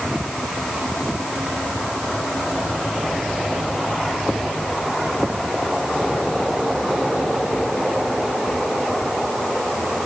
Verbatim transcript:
(no speech)